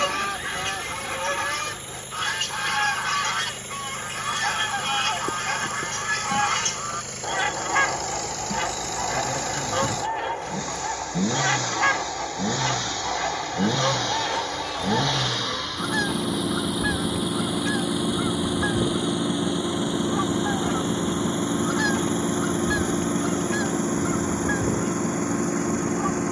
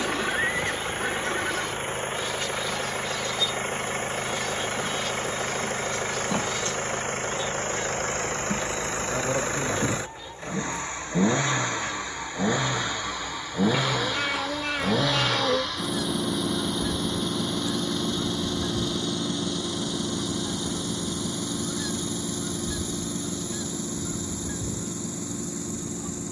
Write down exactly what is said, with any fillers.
(no speech)